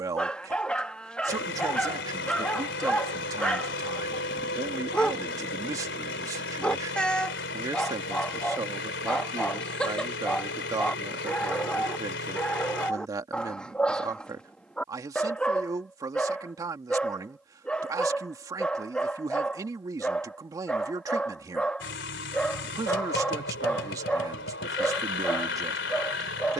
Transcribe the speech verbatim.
Well, certain transactions that leaked out from time to time only added to the mystery of the situation. Your sentence was so was not used by you guys the dogma of your invention when that amendment was offered. I have sent for you for the second time this morning to ask you frankly if you have any reason to complain of your treatment here. The prisoner stretched out his hands with his familiar gesture.